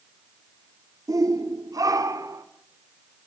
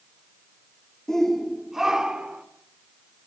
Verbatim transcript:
(no speech)